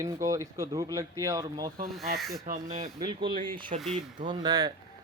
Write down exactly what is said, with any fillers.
इनको इसको धूप लगती है और मौसम आपके सामने बिल्कुल ही शदीद धुंध है।